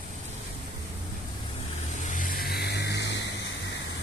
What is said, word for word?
(no speech)